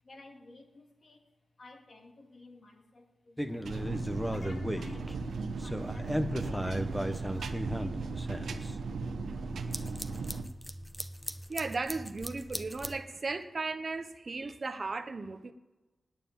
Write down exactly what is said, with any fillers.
When I make mistakes, I tend to blame myself too. Signal is rather weak, so I amplify by some three hundred percent. Yeah, that is beautiful. You know, like self kindness heals the heart and motivates.